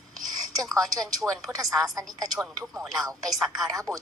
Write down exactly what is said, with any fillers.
จึงขอเชิญชวนพุทธศาสนิกชนทุกหมู่เหล่าไปสักการะบู